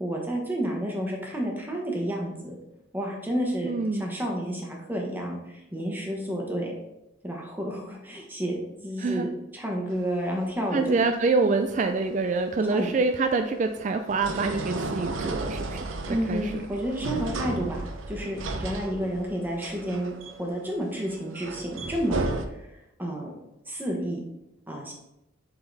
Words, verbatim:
我在最难的时候是看着他那个样子，哇，真的是像少年侠客一样吟诗作对，对吧？会写就是唱歌，然后跳舞。看起来很有文采的一个人，可能是他的这个才华把你给吸引住了，是不是？最开始。嗯，我觉得生活态度吧，就是原来一个人可以在世间活得这么至情至性，这么呃肆意啊、